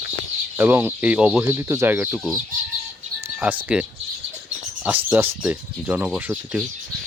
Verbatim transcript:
এবং এই অবহেলিত জায়গাটুকু আজকে আস্তে আস্তে জনবসতিতে